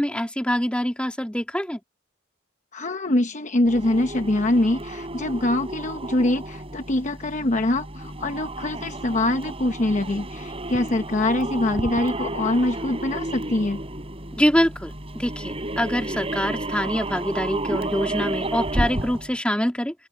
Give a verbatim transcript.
में ऐसी भागीदारी का असर देखा है? हाँ, मिशन इंद्रधनुष अभियान में जब गांव के लोग जुड़े तो टीकाकरण बढ़ा और लोग खुलकर सवाल भी पूछने लगे। क्या सरकार ऐसी भागीदारी को और मजबूत बना सकती है? जी बिल्कुल। देखिए, अगर सरकार स्थानीय भागीदारी की और योजना में औपचारिक रूप से शामिल करे